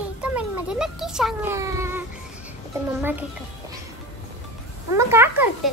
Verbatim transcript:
कमेंटमध्ये नक्की सांगा. आता मम्मा काय करते? मम्मा काय करते?